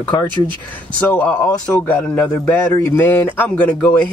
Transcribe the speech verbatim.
cartridge. So I also got another battery. Man, I'm gonna go ahead